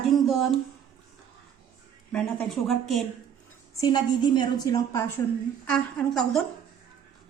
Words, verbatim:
Laging doon, meron natin sugar cane. Sina Didi, meron silang passion. Ah, anong tawag doon?